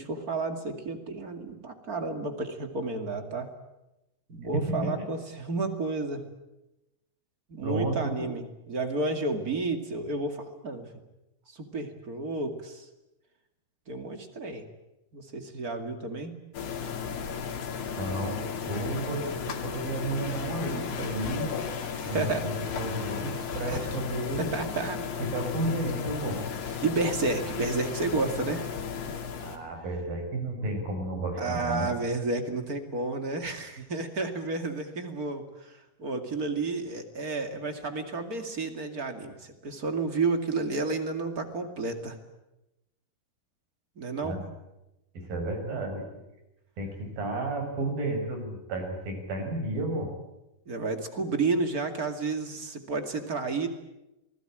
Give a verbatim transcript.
Se for falar disso aqui, eu tenho anime pra caramba pra te recomendar, tá? Vou falar com você uma coisa. Muito Pronto. anime. Já viu Angel Beats? Eu, eu vou falando, filho. Super Crooks. Tem um monte de trem. Não sei se você já viu também. Não, E Berserk? Berserk você gosta, né? Ah, Berserk não tem como não gostar. Ah, Berserk não tem como, né? Berserk é bom. Pô, aquilo ali é, é praticamente um A B C, né, de anime. Se a pessoa não viu aquilo ali, ela ainda não tá completa. Né não? Isso é verdade. Tem que estar por dentro, tá? Tem que estar em dia, amor. Já vai descobrindo já que às vezes você pode ser traído